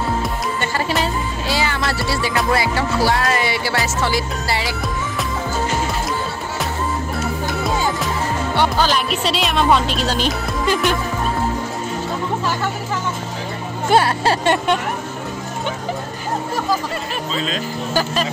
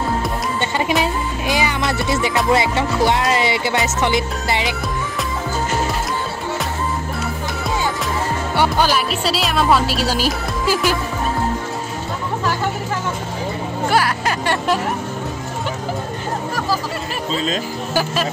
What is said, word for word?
দেখা দেখি নাই এয়া আমাৰ জ্যোতিষ ডেকাবোৰ একদম খোৱাৰ একেবাৰে স্থলীত ডাইৰেক্ট অ অ লাগিছে দেই আমাৰ ভণ্টি কিজনী কোৱা